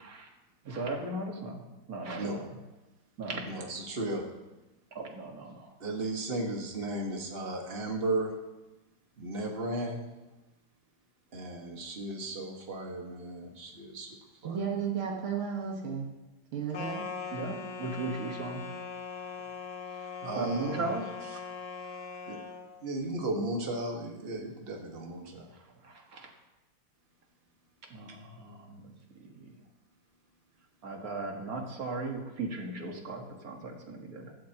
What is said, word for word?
Is that an artist? No. No. No. No. No, it's a trio. Oh, no, no, no. The lead singer's name is uh, Amber Neveran. And she is so fire, man. She is super fire. Yeah, you gotta play one of those here. Can you look at it? Yeah. Which, which, which song? Uh, Moonchild? Yeah. yeah, you can go Moonchild. Yeah, you can definitely go Moonchild. Um, let's see. I got Not Sorry featuring Jill Scott. That sounds like it's gonna be good.